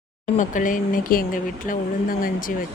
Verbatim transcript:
மக்களே, இன்றைக்கி எங்கள் வீட்டில் உளுந்தங்கஞ்சி வச்சு